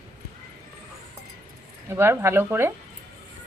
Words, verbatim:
এবার ভালো করে